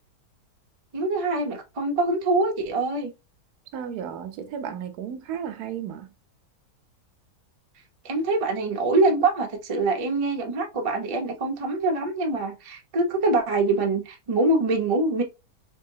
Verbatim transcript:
Hướng thứ hai em lại không có hứng thú á chị ơi. Sao giờ? Chị thấy bạn này cũng khá là hay mà. Em thấy bạn này nổi lên quá mà thật sự là em nghe giọng hát của bạn thì em lại không thấm cho lắm, nhưng mà cứ có cái bài gì mình ngủ một mình ngủ một mình